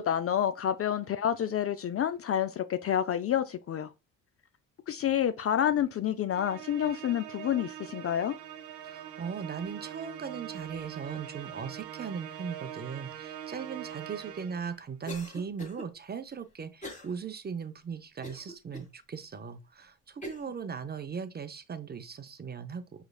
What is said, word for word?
나눠 가벼운 대화 주제를 주면 자연스럽게 대화가 이어지고요. 혹시 바라는 분위기나 신경 쓰는 부분이 있으신가요? 어, 나는 처음 가는 자리에선 좀 어색해하는 편이거든. 짧은 자기소개나 간단한 게임으로 자연스럽게 웃을 수 있는 분위기가 있었으면 좋겠어. 소규모로 나눠 이야기할 시간도 있었으면 하고.